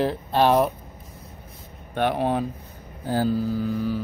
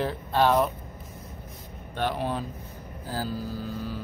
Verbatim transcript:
out that one and